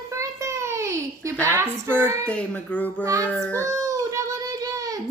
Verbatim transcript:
Happy birthday, you bastard. Happy birthday, MacGruber. That's woo.